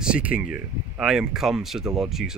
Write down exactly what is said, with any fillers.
seeking you. I am come, says the Lord Jesus.